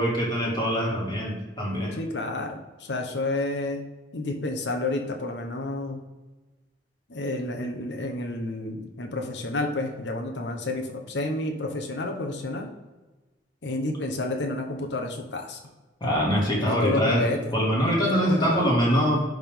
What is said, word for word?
Hay que tener todas las herramientas Sí, también. claro. O sea, eso es indispensable ahorita, por lo menos en, en- en el, en el profesional, pues, ya cuando estamos en semi, semi-profesional o profesional, es indispensable tener una computadora en su casa Ah, necesitas con todos los ahorita, por juguetes. lo menos ahorita tú necesitas por lo menos